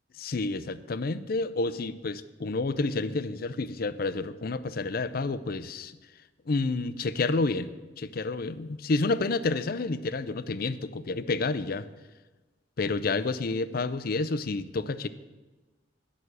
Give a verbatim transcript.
Sí, exactamente. O si pues uno va a utilizar inteligencia artificial para hacer una pasarela de pago, pues mm, chequearlo bien, chequearlo bien. Si es una pena de aterrizaje, literal, yo no te miento, copiar y pegar y ya. Pero ya algo así de pagos y eso, sí toca chequear.